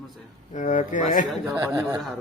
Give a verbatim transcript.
Oke. Pas ya, jawabannya udah harus.